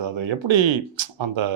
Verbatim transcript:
அது எப்படி அந்த